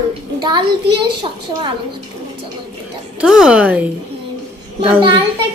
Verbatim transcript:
ডাল দিয়ে সবসময় আলু ভর্তা। তাই ডাল